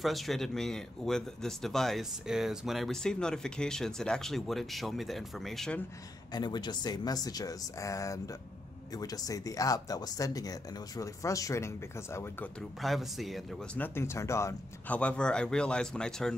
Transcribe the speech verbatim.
frustrated me with this device is when I receive notifications, it actually wouldn't show me the information, and it would just say messages, and it would just say the app that was sending it, and it was really frustrating because I would go through privacy and there was nothing turned on. However, I realized when I turned